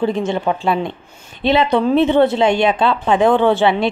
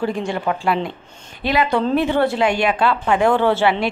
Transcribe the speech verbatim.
చిక్కుడు గింజల పొట్లాన్ని. ఇలా తొమ్మిది రోజులు అయ్యాక పదవ రోజు అన్ని